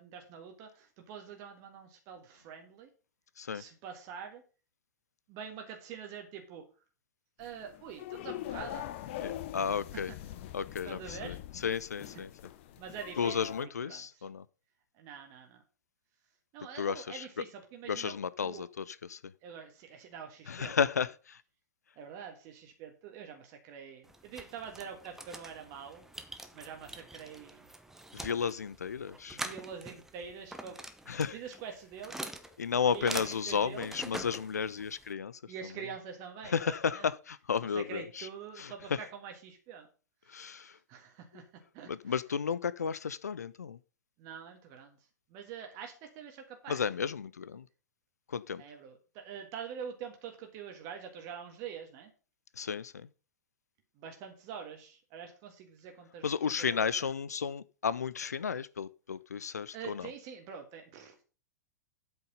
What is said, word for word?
entraste na luta, tu podes literalmente mandar um spell de friendly. Sei. Se passar, vem uma cutscene a dizer tipo uh, ui, estamos a porrada. Ah, ok. Ok, já percebi. Sim, sim, sim, sim. Mas é difícil. Tu usas muito isso, ou não? Não, não, não. Não, porque tu é, gostas, é difícil, porque gostas de matá-los tu... a todos, que eu sei. Agora, se, se dá o X P. É verdade, se é X P de tudo. Eu já massacrei. Eu estava a dizer ao bocado que eu não era mau, mas já massacrei. Vilas inteiras? Vilas inteiras com. Fiz as quests deles. E não apenas os homens, deles, mas as mulheres e as crianças. E também. As crianças também. Oh meu Deus. Massacrei tudo só para ficar com mais X P. mas, mas tu nunca acabaste a história então? Não, é muito grande. Mas uh, acho que desta vez sou capaz. Mas é mesmo muito grande. Quanto tempo? É, bro. Estás a ver o tempo todo que eu estive a jogar? Já estou a jogar há uns dias, não é? Sim, sim. Bastantes horas. Acho que consigo dizer quantas... Mas os finais são, são... Há muitos finais, pelo, pelo que tu disseste, uh, ou não? Sim, sim. Bro, tem...